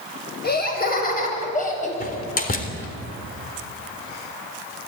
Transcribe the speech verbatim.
(no speech)